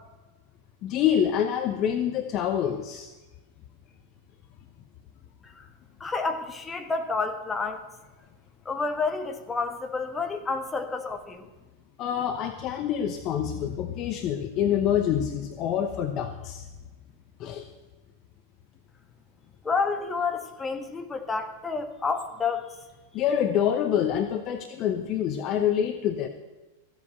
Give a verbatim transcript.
Deal, and I'll bring the towels. I appreciate the tall plants. Were very responsible, very uncircus of you. Uh, I can be responsible occasionally in emergencies or for ducks. Well, you are strangely protective of ducks. They are adorable and perpetually confused. I relate to them.